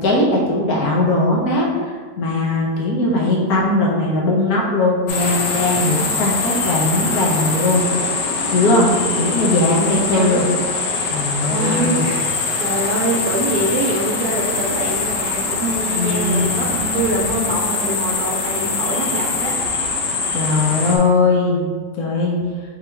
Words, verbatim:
cháy là chủ đạo đồ bác, mà kiểu như mà yên tâm, lần này là bung nóc luôn, ra ra được sang cái vàng vàng luôn, hiểu không? Kiểu như dạng này theo được. Trời ơi, bởi vì ví dụ như là tự tiện nhà người có như là cô bọn mình ngồi ngồi này hỏi nó gặp đó. Trời ơi, trời